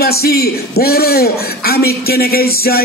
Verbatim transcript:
বড় আমি কেনে গেছি